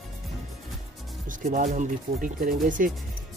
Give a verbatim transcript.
उसके बाद हम रिपोर्टिंग करेंगे। ऐसे